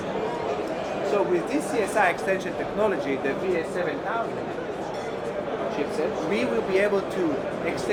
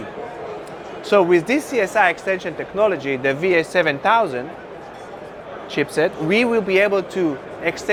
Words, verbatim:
So with this C S I extension technology, the V A seven thousand chipset, we will be able to extend